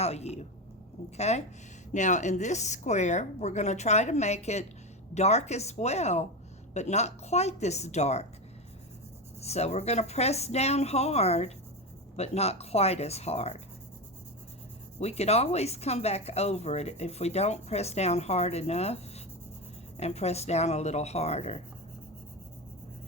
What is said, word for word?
value. Okay, now in this square, we're going to try to make it dark as well, but not quite this dark. So we're going to press down hard, but not quite as hard. We could always come back over it if we don't press down hard enough and press down a little harder.